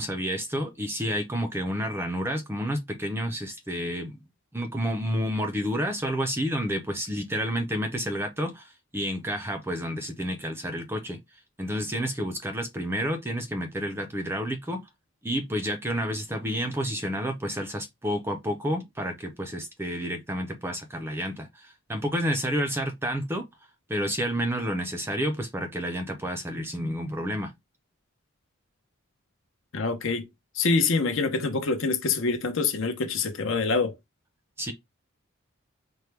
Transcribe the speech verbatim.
sabía esto y sí hay como que unas ranuras, como unos pequeños, este, un- como mu- mordiduras o algo así, donde pues literalmente metes el gato y encaja pues donde se tiene que alzar el coche. Entonces tienes que buscarlas primero, tienes que meter el gato hidráulico y pues ya que una vez está bien posicionado, pues alzas poco a poco para que pues este directamente puedas sacar la llanta. Tampoco es necesario alzar tanto, pero sí al menos lo necesario pues para que la llanta pueda salir sin ningún problema. Ah, ok. Sí, sí, imagino que tampoco lo tienes que subir tanto, si no el coche se te va de lado. Sí.